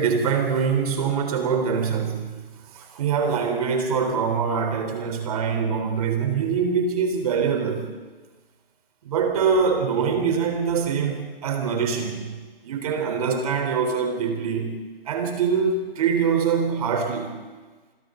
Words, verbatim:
despite knowing so much about themselves. We have language for trauma, attachment style, boundaries, and healing, which is valuable. But uh, knowing isn't the same as nourishing. You can understand yourself deeply and still treat yourself harshly.